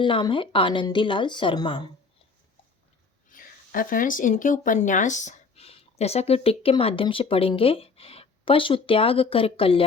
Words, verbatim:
नाम है आनंदीलाल शर्मा। फ्रेंड्स, इनके उपन्यास जैसा कि टिक के माध्यम से पढ़ेंगे। पशु त्याग कर कल्याण